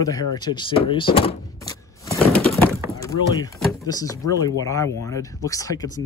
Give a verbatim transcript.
the Heritage series. I really, this is really what I wanted. Looks like it's